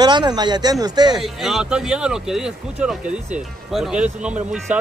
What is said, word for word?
¿Andan mayateando usted? Ey, ey. No, estoy viendo lo que dice, escucho lo que dice. Bueno. Porque eres un hombre muy sabio.